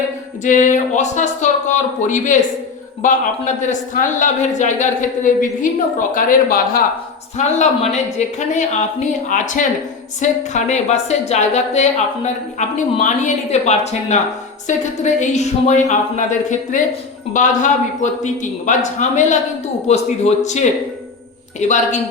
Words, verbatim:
যে অস্বাস্থ্যকর পরিবেশ বা আপনাদের স্থান লাভের জায়গার ক্ষেত্রে বিভিন্ন প্রকারের বাধা, স্থান লাভ মানে যেখানে আপনি আছেন সেখানে বা সে জায়গাতে আপনার আপনি মানিয়ে নিতে পারছেন না, সেক্ষেত্রে এই সময় আপনাদের ক্ষেত্রে বাধা বিপত্তি কিংবা ঝামেলা কিন্তু উপস্থিত হচ্ছে। এবার কিন্তু